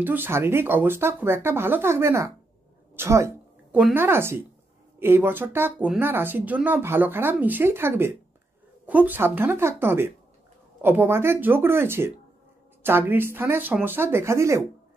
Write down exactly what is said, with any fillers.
কিন্তু শারীরিক অবস্থা খুব একটা ভালো থাকবে না। ছয়, কন্যা রাশি। এই বছরটা কন্যা রাশির জন্য ভালো খারাপ মিশেই থাকবে, খুব সাবধানে থাকতে হবে। অপবাদের যোগ রয়েছে। চাকরির স্থানে সমস্যা দেখা দিলেও